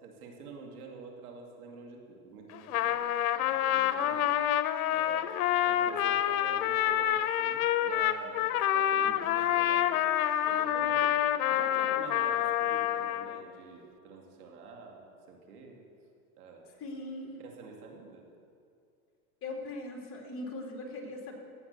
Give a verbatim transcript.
Você ensina num dia, no outro elas lembram de tudo. Muito bom. De transicionar, não sei o quê. Ah, Sim, pensa nisso ainda? eu penso. Inclusive, eu queria saber